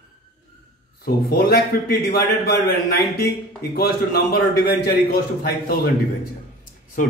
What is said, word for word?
So four lakh fifty divided by ninety equals to number of debenture equals to five thousand debenture. So